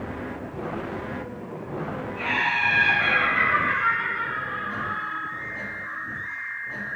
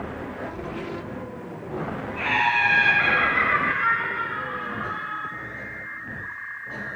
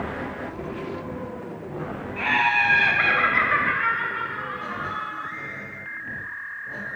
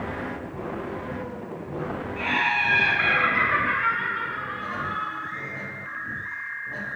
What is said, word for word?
(no speech)